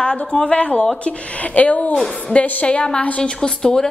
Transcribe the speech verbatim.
Com overlock eu deixei a margem de costura